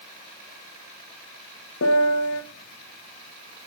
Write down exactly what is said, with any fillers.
(no speech)